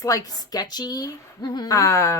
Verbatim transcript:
like sketchy. Mm-hmm. Uh,